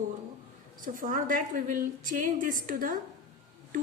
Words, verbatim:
four. So for that we will change this to the